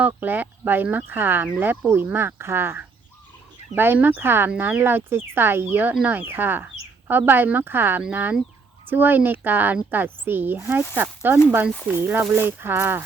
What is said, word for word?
อกและใบมะขามและปุ๋ยหมักค่ะใบมะขามนั้นเราจะใส่เยอะหน่อยค่ะเพราะใบมะขามนั้นช่วยในการกัดสีให้กับต้นบอนสีเราเลยค่ะ